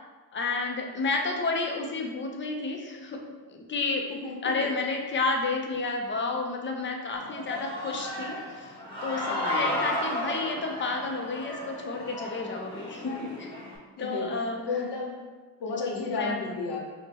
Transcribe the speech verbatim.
And मैं तो थोड़ी उसी भूत में ही थी कि अरे मैंने क्या देख लिया, वाओ! मतलब मैं काफ़ी ज़्यादा खुश थी। तो सबका यही था कि भाई ये तो पागल हो गई है, इसको छोड़ के चले जाओ अभी। तो अ, तो मतलब बहुत जी, अच्छी राह मैं मिल दी आपको।